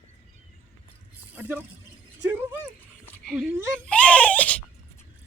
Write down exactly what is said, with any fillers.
അടിച്ചോ ചെറുത് കുഞ്ഞൻ